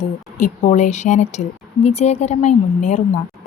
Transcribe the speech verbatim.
ഇപ്പോൾ ഏഷ്യാനെറ്റിൽ വിജയകരമായി മുന്നേറുന്ന